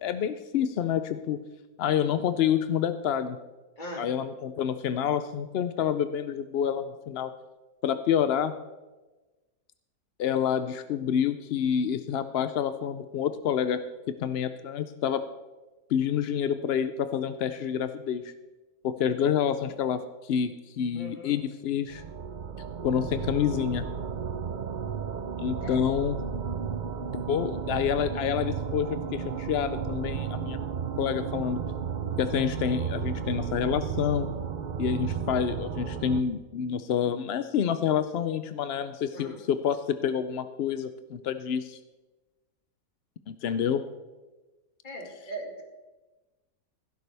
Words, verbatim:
É bem difícil, né? Tipo, aí eu não contei o último detalhe. Ah, Aí ela me contou no final, assim, que a gente tava bebendo de boa, ela no final, pra piorar, ela descobriu que esse rapaz estava falando com outro colega que também é trans, estava pedindo dinheiro pra ele pra fazer um teste de gravidez. Porque as duas relações que, ela, que, que uhum. ele fez foram sem camisinha. Então, pô, aí, ela, aí ela disse, poxa, eu fiquei chateada também, a minha colega falando que assim, a gente tem, a gente tem nossa relação e a gente faz, a gente tem nossa, não é assim, nossa relação íntima, né? Não sei se, se eu posso ter pego alguma coisa por conta disso. Entendeu? É, é.